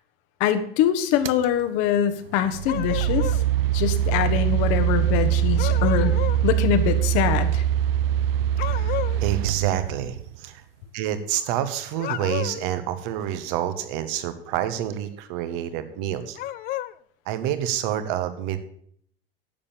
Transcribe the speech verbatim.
I do similar with pasta dishes, just adding whatever veggies or looking a bit sad. Exactly. It stops food waste and often results in surprisingly creative meals. I made a sort of